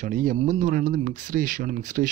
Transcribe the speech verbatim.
ഈ എം എന്ന് പറയുന്നത് മിക്സ് റേഷ്യോ ആണ്. Mix ratio